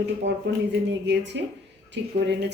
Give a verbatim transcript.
একটু পরপর নিজে নিয়ে গিয়েছি, ঠিক করে এনেছি।